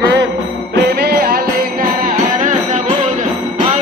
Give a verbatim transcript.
(no speech)